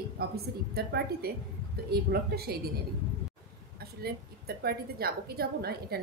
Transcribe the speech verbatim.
অফিসের ইফতার পার্টিতে। তো এই ব্লগটা সেই দিনেরই। আসলে ইফতার পার্টিতে যাবো কি যাবো না এটা